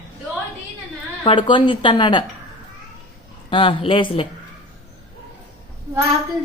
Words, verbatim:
పడుకొని చూస్తున్నాడు లేసులే.